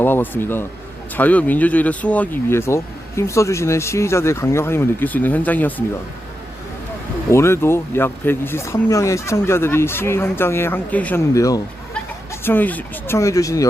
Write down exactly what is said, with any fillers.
나와봤습니다. 자유민주주의를 수호하기 위해서 힘써주시는 시위자들의 강력한 힘을 느낄 수 있는 현장이었습니다. 오늘도 약 백이십삼 명의 시청자들이 시위 현장에 함께 해주셨는데요. 시청해, 시청해주신